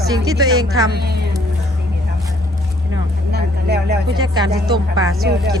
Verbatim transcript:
สิ่งที่ตัวเองทำผู้จัดการที่ต้มปลาสู้กิน